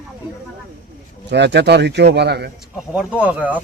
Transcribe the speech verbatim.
তো আচ্ছা তোর হিচো পারা গে খবর তো